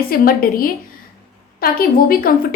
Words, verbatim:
से मत डरिए, ताकि वो भी कंफर्टेबल